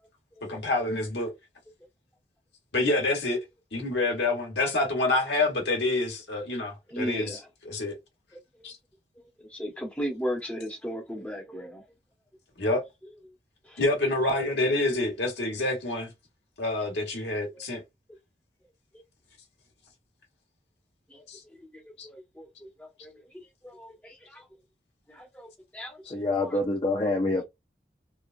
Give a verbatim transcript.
for compiling this book. But yeah, that's it. You can grab that one. That's not the one I have, but that is, uh, you know, that yeah. is. That's it. It's a complete works and historical background. Yep. Yep, in Uriah, that is it. That's the exact one uh, that you had sent. So y'all brothers don't have me up